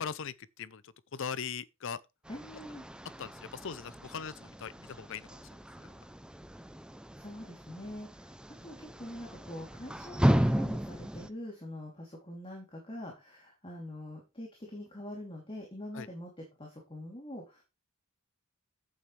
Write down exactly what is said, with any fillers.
パナソニックっていうものにちょっとこだわりがうーん。あったんですよ。やっぱそうじゃなく他のやつもいたいた方がいいのかもしれないですね。そうですね。あと結構ね、なんかこう、会社の中に積んでるそのパソコンなんかが、あの、定期的に変わるので、今まはい。で持ってたパソコンを